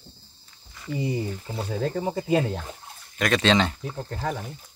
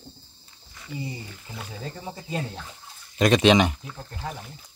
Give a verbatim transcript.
Y como se ve, como que tiene ya. ¿Cree que tiene? Sí, porque jala, ¿sí?